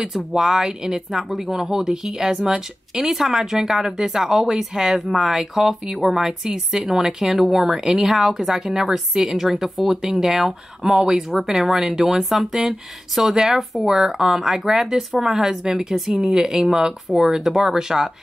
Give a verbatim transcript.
It's wide and it's not really going to hold the heat as much. Anytime I drink out of this, I always have my coffee or my tea sitting on a candle warmer anyhow, because I can never sit and drink the full thing down. I'm always ripping and running doing something. So therefore, um, I grabbed this for my husband because he needed a mug for the barbershop.